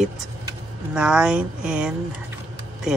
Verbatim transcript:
eight, nine, and ten.